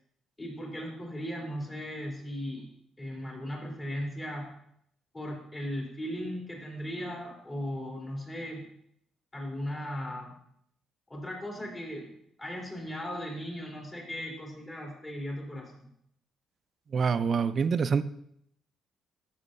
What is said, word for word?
¿Y por qué lo escogerías? No sé si em, alguna preferencia por el feeling que tendría o no sé, alguna otra cosa que hayas soñado de niño, no sé qué cositas te diría tu corazón. Wow, wow, qué interesante